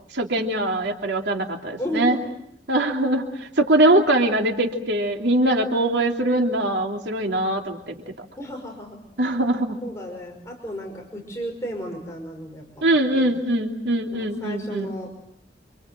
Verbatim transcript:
初見にはやっぱり分かんなかったですね。そこで狼が出てきて、みんなが遠吠えするんだ、面白いなと思って見てた。そうだね。あとなんか宇宙テーマみたいなのもやっぱ。うんうんうんうんうん。最初の